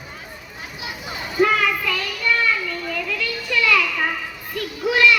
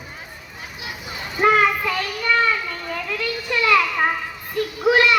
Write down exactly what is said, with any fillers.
నా సైన్యాన్ని ఎదిరించలేక సిగ్గులే